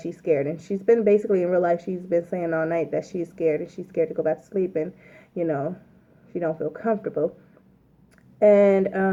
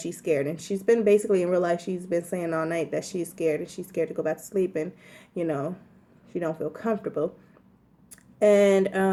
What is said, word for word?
she's scared. And she's been basically in real life, she's been saying all night that she's scared and she's scared to go back to sleep and, you know, she don't feel comfortable. And, um,